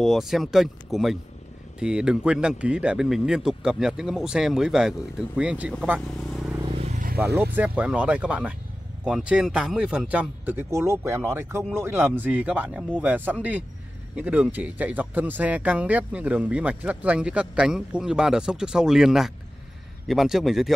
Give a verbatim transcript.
xem kênh của mình thì đừng quên đăng ký để bên mình liên tục cập nhật những cái mẫu xe mới về gửi tới quý anh chị và các bạn. Và lốp dép của em nó đây các bạn này, còn trên tám mươi phần trăm từ cái cua lốp của em nó đây, không lỗi lầm gì các bạn nhé. Mua về sẵn đi. Những cái đường chỉ chạy dọc thân xe căng đét, những cái đường bí mạch rắc ranh với các cánh cũng như ba đợt sốc trước sau liền lạc như ban trước mình giới thiệu.